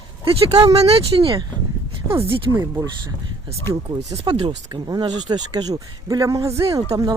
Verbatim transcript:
Ти чекав мене чи ні? Ну, з дітьми більше спілкуються, з подростками. У нас же, що я ж кажу, біля магазину, там на